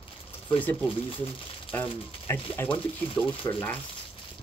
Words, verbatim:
For a simple reason, um, I, I want to keep those for last.